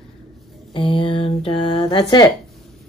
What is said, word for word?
And uh, that's it.